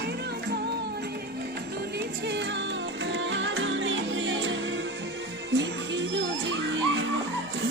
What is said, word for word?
(no speech)